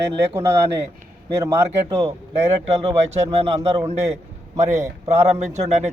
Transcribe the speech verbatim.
నేను లేకున్నా కానీ మీరు మార్కెట్ డైరెక్టర్లు వైస్ చైర్మన్ అందరూ ఉండి మరి ప్రారంభించండి అని